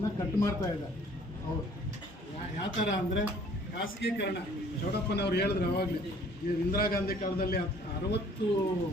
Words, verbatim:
Cut ಮಾಡ್ತಾ ಇದ್ದಾರೆ ಅವರು. ಯಾವ ಥರ ಅಂದರೆ ಖಾಸಗೀಕರಣ. ಚೌಡಪ್ಪನವ್ರು ಹೇಳಿದ್ರು ಅವಾಗಲೇ, ಇಂದಿರಾ ಗಾಂಧಿ ಕಾಲದಲ್ಲಿ ಅರವತ್ತು